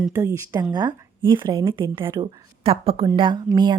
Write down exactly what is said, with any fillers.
ఎంతో ఇష్టంగా ఈ ఫ్రైని తింటారు. తప్పకుండా మీ